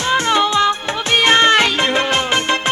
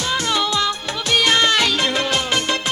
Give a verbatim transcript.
(no speech)